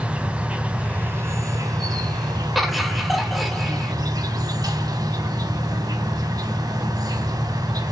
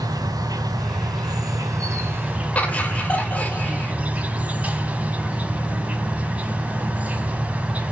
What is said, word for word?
(no speech)